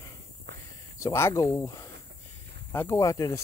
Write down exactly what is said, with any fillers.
So I go, I go out there to